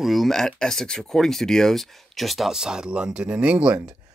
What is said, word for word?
room at Essex Recording Studios just outside London in England.